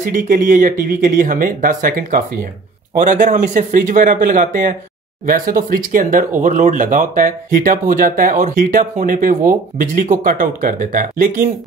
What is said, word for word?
LCD के लिए या टीवी के लिए हमें दस सेकंड काफी है। और अगर हम इसे फ्रिज वगैरह पे लगाते हैं, वैसे तो फ्रिज के अंदर ओवरलोड लगा होता है, हीटअप हो जाता है और हीटअप होने पे वो बिजली को कट आउट कर देता है। लेकिन